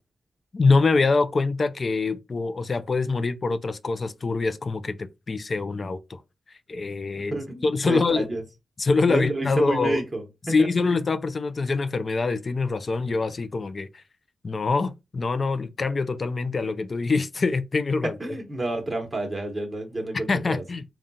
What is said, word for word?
No me había dado cuenta que, pu- o sea, puedes morir por otras cosas turbias como que te pise un auto. Eh, so- Qué solo, detalles. solo le había Lo hice muy dado, médico. sí, solo le estaba prestando atención a enfermedades, tienes razón, yo así como que, no, no, no, cambio totalmente a lo que tú dijiste, tienes razón. No, trampa, ya, ya no, ya no hay vuelta atrás.